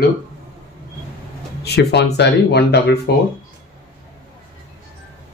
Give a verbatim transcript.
Look, chiffon saree one double four.